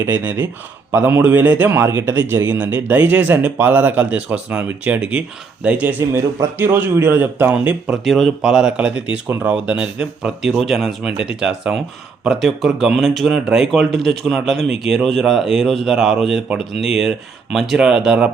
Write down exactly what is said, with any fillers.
Rate అనేది పదమూడు వేలు అయితే మార్కెట్ అయితే జరిగిందండి. దయచేసి అండి పాల రకాలు తీసుకొస్తున్నాను మిర్చియాడికి. దయచేసి మీరు ప్రతిరోజు వీడియోలో చెప్తా ఉండి ప్రతిరోజు పాల రకాలు అయితే తీసుకొని రావద్దు అనేది అయితే ప్రతిరోజు అనౌన్స్మెంట్ అయితే చేస్తాము. ప్రతి ఒక్కరు గమనించుకుని డ్రై క్వాలిటీలు తెచ్చుకున్నట్లయితే మీకు ఏ రోజు రా ఏ రోజు ధర ఆ రోజు అయితే పడుతుంది. ఏ మంచి ధర